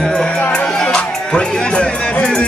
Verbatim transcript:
Break it down.